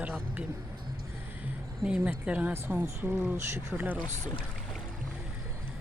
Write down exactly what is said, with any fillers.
Rabbim nimetlerine sonsuz şükürler olsun.